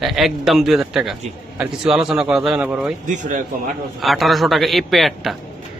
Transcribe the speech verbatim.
একদম দুই হাজার টাকা। আর কিছু আলোচনা করা যাবে না বড় ভাই? দুইশো টাকা কম, আঠারোশো টাকা এই পেয়ারটা।